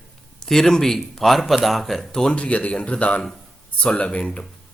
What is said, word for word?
திரும்பி பார்ப்பதாக தோன்றியது என்றுதான் சொல்ல வேண்டும்.